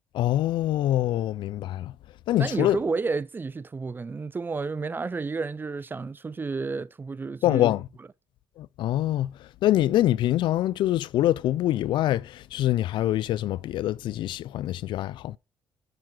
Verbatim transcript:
哦，明白了。那你除了但有时候我也自己去徒步，可能周末就没啥事，一个人就是想出去徒步，就是出去徒逛逛，步了。哦，那你那你平常就是除了徒步以外，就是你还有一些什么别的自己喜欢的兴趣爱好？